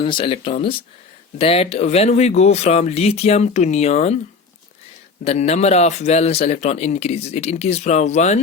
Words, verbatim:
electrons, that when we go from lithium to neon, the number of valence electron increases. It increases from one